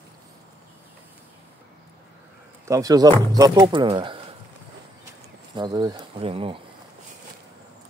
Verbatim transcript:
Там все затоплено. Надо, блин, ну,